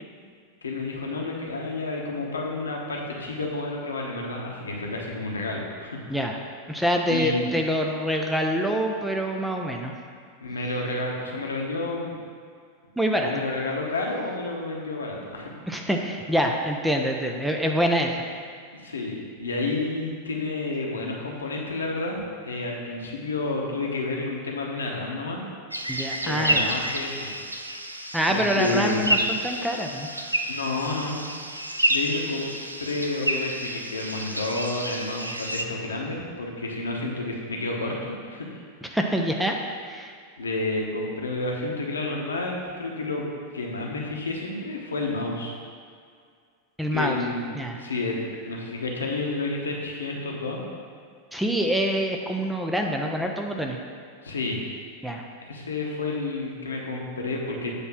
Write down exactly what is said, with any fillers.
que me dijo, no, me ah, ya, como pago una parte chica como es lo que vale, ¿verdad? Así que fue casi como un regalo. Ya, o sea, te, te Y lo regaló, pero más o menos. me lo regaló, o sea, me lo vendió, Muy barato. ¿me lo regaló caro o me lo vendió barato? Ya, entiendo, entiendo. Es, es buena esa. Sí, y ahí tiene buenos componentes, la verdad. Eh, al principio tuve que ver un tema de una RAM nomás, Ya, pero ah, ya. no, que Ah, pero las RAM no son tan caras, ¿no? no, no. De ahí me compré, obviamente, que el monitor, el mousepad de estos grandes, porque si no siento que me quedo corto. Ya, Le compré así un teclado normal, pero creo que lo que más me fijé siempre fue el mouse. el mouse, El, ya. sí, el, no sé si cachai el Logitech quinientos dos. Sí, es como uno grande, ¿no? Con hartos botones. Sí, Ya. ese fue el que me compré porque